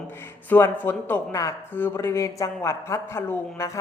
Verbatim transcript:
ส่วนฝนตกหนักคือบริเวณจังหวัดพัทลุงนะคะ